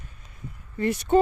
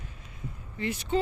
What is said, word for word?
Військовий.